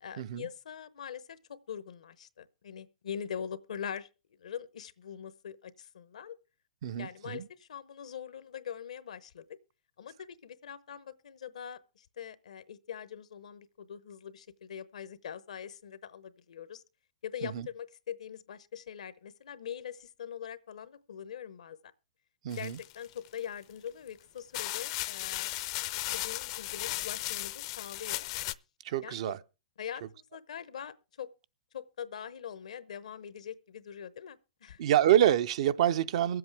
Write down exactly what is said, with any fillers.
Eee, Hı hı. piyasa maalesef çok durgunlaştı. Hani, yeni developer'ların iş bulması açısından. Hı hı. Yani, Hı hı. maalesef şu an bunun zorluğunu da görmeye başladık. Ama tabii ki bir taraftan bakınca da, işte, eee, ihtiyacımız olan bir kodu hızlı bir şekilde yapay zekâ sayesinde de alabiliyoruz ya da Hı hı. yaptırmak istediğimiz başka şeyler Mesela mail asistanı olarak falan da kullanıyorum bazen. Hı hı. Gerçekten çok da yardımcı oluyor ve kısa sürede, eee, istediğimiz bilgilere ulaşmamızı sağlıyor. Çok Yani, güzel, çok hayatımıza güzel. galiba çok çok da dâhil olmaya devam edecek gibi duruyor, değil mi? Ya, öyle. İşte, yapay zekânın